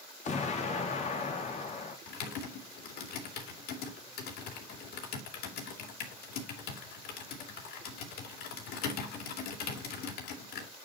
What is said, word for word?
(no speech)